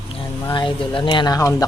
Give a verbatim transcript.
Yan mga idol. Ano yan ha? Honda